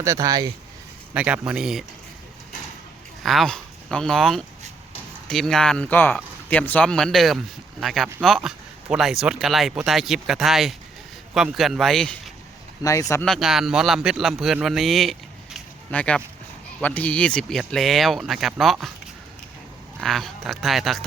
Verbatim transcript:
แต่ไทยนะครับมื้อนี้เอาน้องๆทีมงานก็เตรียมซ้อมเหมือนเดิมนะครับเนาะผู้ไล่สดกะไล่ผู้ถ่ายคลิปกะถ่ายความเคลื่อนไหวในสำนักงานหมอลำเพชรลำเพลินวันนี้นะครับวันที่ยี่สิบเอ็ดแล้วนะครับเนาะอ้าวทักทายทัก